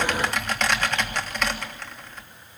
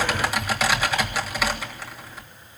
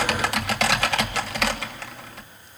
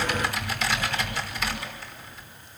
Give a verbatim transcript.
(no speech)